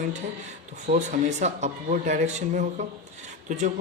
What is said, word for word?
Point है तो force हमेशा अपवर्ड डायरेक्शन में होगा। तो जब